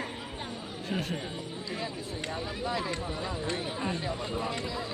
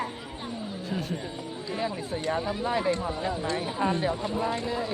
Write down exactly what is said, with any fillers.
แรงลิษยาทำลายได้หอดจากไหนทานแล้วทำลายเลย